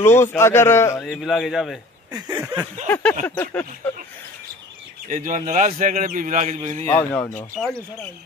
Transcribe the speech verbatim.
Loose अगर ये बिला के जावे ये जो नाराज से अगर भी बिला के नहीं है आओ आओ आओ सर।